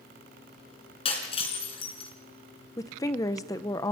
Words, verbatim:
with fingers that were all